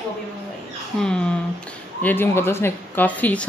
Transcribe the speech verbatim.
वो भी मंगाई। हम्म ये दी मुकद्दस ने काफ़ी